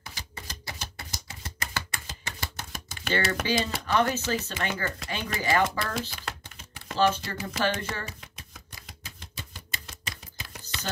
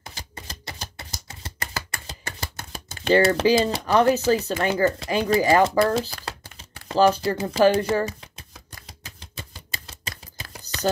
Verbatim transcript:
There have been obviously some anger, angry outbursts. Lost your composure.